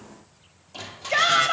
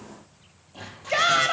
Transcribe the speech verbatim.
God